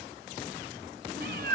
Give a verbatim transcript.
(no speech)